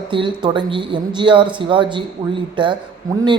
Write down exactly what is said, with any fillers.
தொடங்கி எம்ஜிஆர், சிவாஜி உள்ளிட்ட முன்னணி